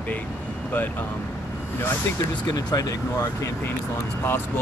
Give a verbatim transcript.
bait. But um, you know, I think they're just going to try to ignore our campaign as long as possible.